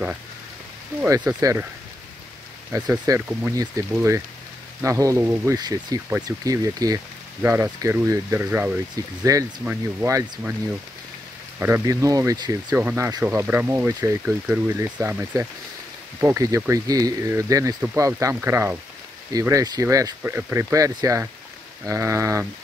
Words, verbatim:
Ну, СССР, СССР комуністи були на голову вище цих пацюків, які зараз керують державою, цих Зельцманів, Вальцманів, Рабіновичів, цього нашого Абрамовича, який керує лісами. Це покидьок, який де не ступав, там крав. І врешті-решт приперся